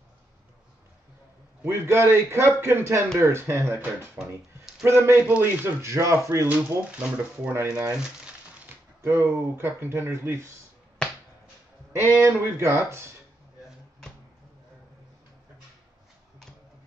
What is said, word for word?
We've got a Cup Contenders. That card's funny. For the Maple Leafs of Joffrey Lupul, number to four ninety-nine. Go Cup Contenders Leafs. And we've got